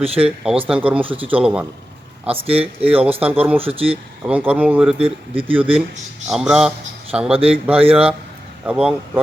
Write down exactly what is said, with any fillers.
অফিসে অবস্থান কর্মসূচি চলমান। আজকে এই অবস্থান কর্মসূচি এবং কর্মবিরতির দ্বিতীয় দিন আমরা সাংবাদিক ভাইয়েরা এবং